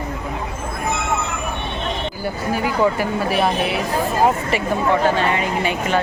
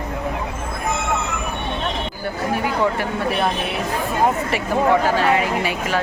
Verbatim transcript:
लखनवी कॉटनमध्ये आहे, सॉफ्ट एकदम कॉटन आहे आणि नेकला